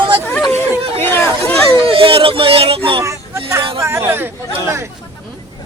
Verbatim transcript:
Iarap mo, iarap mo. Iarap mo.